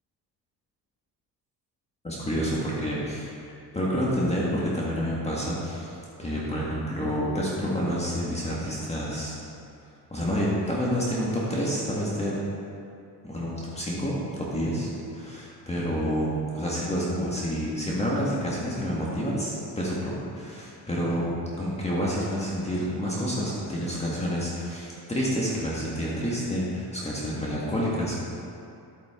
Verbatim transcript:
Es curioso porque, pero creo entender porque también a mí me pasa que, por ejemplo, Peso Pluma no es de mis artistas, o sea, no, de- tal vez no esté en un top tres, tal vez esté en un top cinco, top diez, pero, o sea, si, los- si, si me hablas de canciones que me motivan, es Peso Pluma, pero como que Oasis me hace sentir más cosas, tiene sus canciones tristes que me hacen sentir triste, sus canciones melancólicas